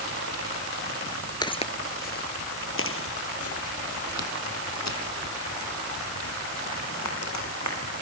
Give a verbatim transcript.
(no speech)